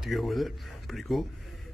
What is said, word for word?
to go with it. Pretty cool.